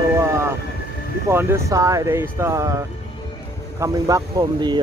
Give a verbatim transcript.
So uh, people on this side, they start coming back from the